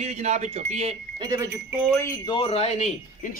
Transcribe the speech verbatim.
जनाब झोटी है, कोई दो राय नहीं।